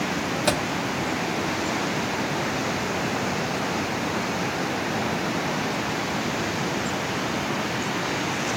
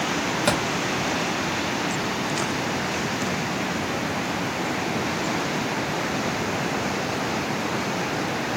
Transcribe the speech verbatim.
(no speech)